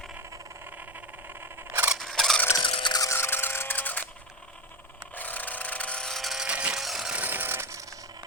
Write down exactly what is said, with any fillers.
(no speech)